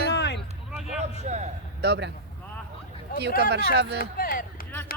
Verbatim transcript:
Dobra. Piłka Warszawy.